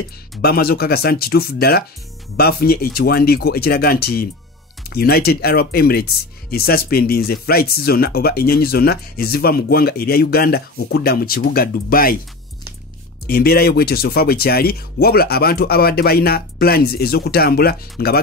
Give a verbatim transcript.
bamaze okukakasa nti kituufu ddala bafunye ekiwandiiko ekiraga nti United Arab Emirates is suspending the flights zonna oba ennyonyi zonna eziva mu ggwanga erya Uganda okudda mu kibuga Dubai. Embeera yo bwetyo sofa bwe kyali wabula abantu ababadde balina plans ez'okutambula nga